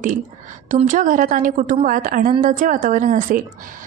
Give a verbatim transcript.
तुमच्या घरात आणि कुटुंबात आनंदाचे वातावरण असेल.